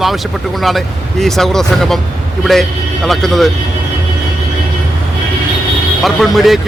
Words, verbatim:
ആവശ്യപ്പെട്ടുകൊണ്ടാണ് ഈ സൗഹൃദ സംഗമം ഇവിടെ നടക്കുന്നത്. പർപ്പിൾ മീഡിയയ്ക്ക്